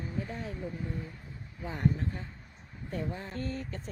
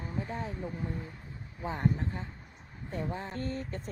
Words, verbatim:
ไม่ได้ลงมือหวานนะคะแต่ว่าที่เกษ